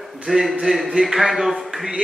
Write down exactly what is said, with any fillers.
the, the, the kind of creation